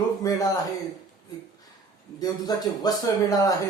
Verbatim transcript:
रूप मिळणार आहे, देवदूताचे वस्त्र मिळणार आहे.